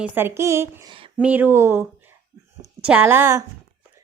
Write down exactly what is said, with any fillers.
అనేసరికి మీరు చాలా